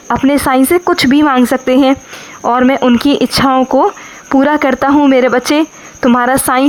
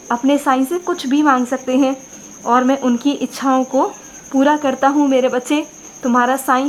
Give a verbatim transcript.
अपने साईं से कुछ भी मांग सकते हैं और मैं उनकी इच्छाओं को पूरा करता हूँ। मेरे बच्चे, तुम्हारा साईं